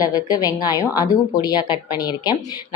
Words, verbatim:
அளவுக்கு வெங்காயம் அதுவும் பொடியாக கட் பண்ணியிருக்கேன்.